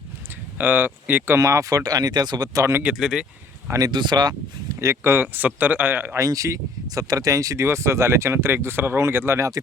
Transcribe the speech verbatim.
एक महाफट आणि त्यासोबत टॉर्निक घेतले ते, आणि दुसरा एक सत्तर ऐंशी सत्तर ते ऐंशी दिवस झाल्याच्यानंतर एक दुसरा राऊंड घेतला आणि आता